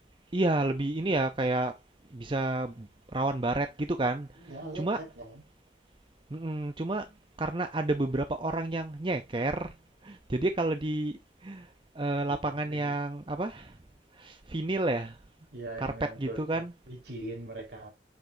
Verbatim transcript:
Iya, lebih ini ya kayak bisa rawan baret gitu kan. Ya Cuma lecet kan. mm, cuma karena ada beberapa orang yang nyeker, jadi kalau di eh, lapangan yang apa? Vinil ya, Iya yang karpet gitu kan. agak licin mereka.